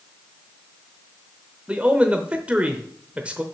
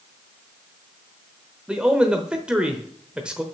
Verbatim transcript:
The omen of victory! Excla-